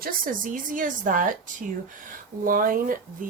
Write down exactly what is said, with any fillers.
just as easy as that to line the